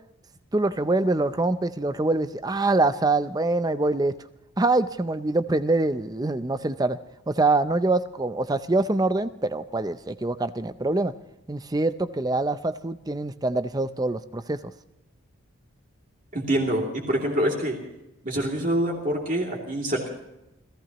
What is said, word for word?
Tú los revuelves, los rompes y los revuelves. Ah, la sal. Bueno, ahí voy, le echo. Ay, se me olvidó prender el, el- no sé, el sartén. O sea, no llevas como, o sea, sí llevas un orden, pero puedes equivocarte, no hay problema. Es cierto que le da las fast food tienen estandarizados todos los procesos. Entiendo. Y por ejemplo, es que me surgió esa duda porque aquí cerca